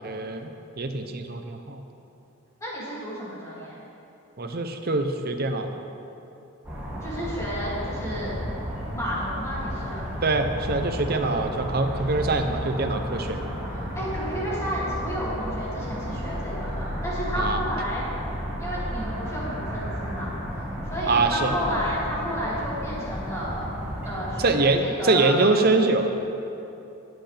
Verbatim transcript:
呃，也挺轻松，挺好的。我是就是学电脑的。就是学就是码农吗？你是？对，是啊，就学电脑，叫 com computer science 嘛，就是电脑科学。哎，computer science，我有同学之前是学这个的，但是他后啊来，因为你们不是有很多分支嘛，所以啊是，他后来他后来就变成了呃学在研在研究生是有的。